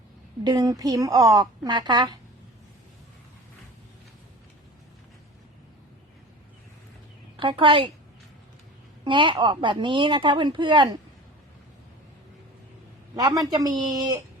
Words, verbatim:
ดึงพิมพ์ออกนะคะค่อยๆแงะออกแบบนี้นะคะเพื่อนๆแล้วมันจะมี